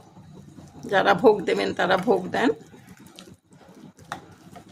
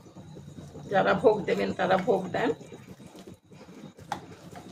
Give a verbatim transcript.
যারা ভোগ দেবেন তারা ভোগ দেন।